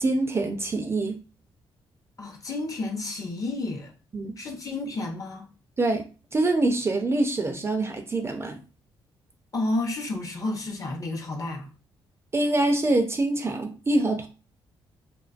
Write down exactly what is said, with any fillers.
金田起义。哦，金田起义嗯，是金田吗？对，就是你学历史的时候，你还记得吗？哦，是什么时候的事情啊？哪个朝代啊？应该是清朝义和团